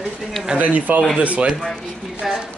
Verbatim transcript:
And then you follow this way.